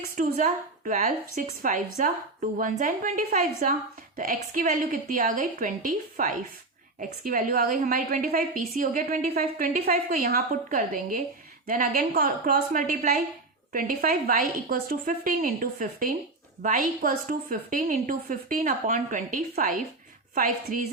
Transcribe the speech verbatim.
Six to ज़ा twelve, six five ज़ा to one ज़ा एंड ट्वेंटी फाइव ज़ा। तो x की वैल्यू कितनी आ गई ट्वेंटी फाइव। x की वैल्यू आ गई हमारी ट्वेंटी फाइव, पीसी हो गया ट्वेंटी फाइव। ट्वेंटी फाइव को यहाँ पुट कर देंगे, then again cross multiply twenty five Y equals to fifteen into fifteen, Y equals to fifteen into fifteen upon twenty five, five three